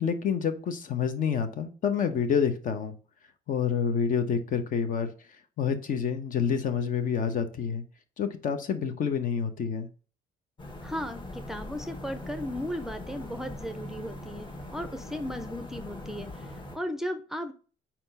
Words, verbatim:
लेकिन जब कुछ समझ नहीं आता तब मैं वीडियो देखता हूँ और वीडियो देखकर कई बार वह चीज़ें जल्दी समझ में भी आ जाती है जो किताब से बिल्कुल भी नहीं होती है। हाँ, किताबों से पढ़कर मूल बातें बहुत ज़रूरी होती हैं और उससे मज़बूती होती है। और जब आप